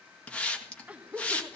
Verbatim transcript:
(no speech)